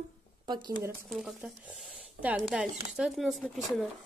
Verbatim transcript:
По киндеровскому как-то. Так, дальше. Что это у нас написано?